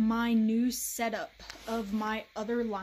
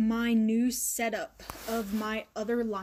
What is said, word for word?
my new setup of my other line.